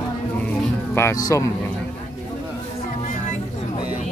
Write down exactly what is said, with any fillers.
ปลาส้ม